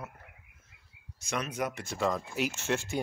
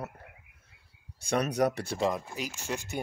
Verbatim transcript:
Sun's up. It's about eight fifty.